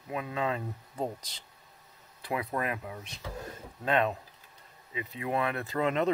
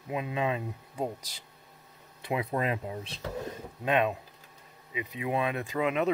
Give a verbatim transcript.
one nine volts, twenty-four amp hours. Now, if you wanted to throw another